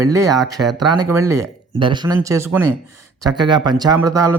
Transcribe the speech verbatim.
వెళ్ళి ఆ క్షేత్రానికి వెళ్ళి దర్శనం చేసుకుని చక్కగా పంచామృతాలు